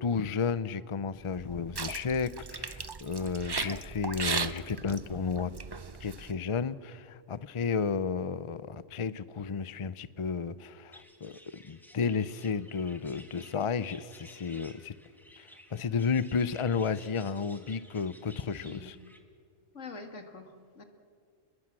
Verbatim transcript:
tout jeune, j'ai commencé à jouer aux échecs. Euh, j'ai fait, euh, j'ai fait plein de tournois très très jeune. Après, euh, après, du coup, je me suis un petit peu euh, délaissé de, de- de ça et j'ai- c'est c'est- euh, c'est- enfin, c'est devenu plus un loisir, un hobby que- qu'autre chose. Ouais, ouais, d'accord. D'accord.